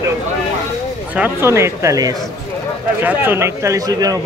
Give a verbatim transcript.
સાતસો ને એકતાલીસ સાતસો ને એકતાલીસ રૂપિયાનો